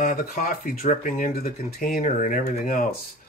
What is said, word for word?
uh, the coffee dripping into the container and everything else.